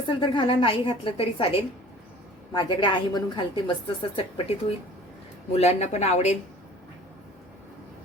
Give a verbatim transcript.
असेल तर घाला, नाही घातलं तरी चालेल. माझ्याकडे आहे म्हणून घालते. मस्त असं चटपटीत होईल, मुलांना पण आवडेल.